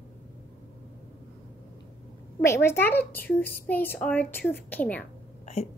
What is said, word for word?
Wait, was that a toothpaste or a tooth came out? I